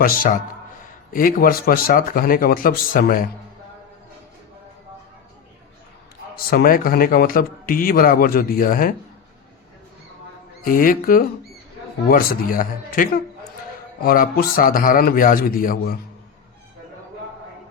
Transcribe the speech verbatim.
पश्चात। एक वर्ष पश्चात कहने का मतलब समय, समय कहने का मतलब टी बराबर जो दिया है एक वर्ष दिया है, ठीक है। और आपको साधारण ब्याज भी दिया हुआ।